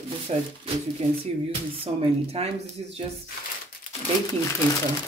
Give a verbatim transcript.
This, as you can see, we've used it so many times. This is just baking paper.